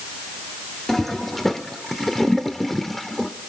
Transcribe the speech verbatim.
(no speech)